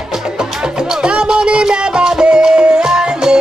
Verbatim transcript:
(no speech)